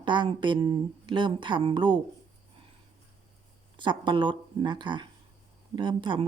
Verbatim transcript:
ตั้งเป็นเริ่มทำลูกสับปะรดนะคะเริ่มทำ